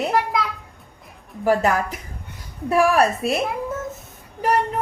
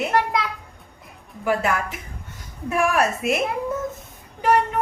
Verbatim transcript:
बदात. ध असे धनु.